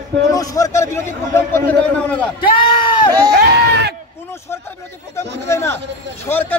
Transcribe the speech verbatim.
কোনো সরকার বিরোধী প্রোগ্রাম করতে দেয় না ওনারা, কোনো সরকার বিরোধী প্রোগ্রাম করতে দেয় না। সরকার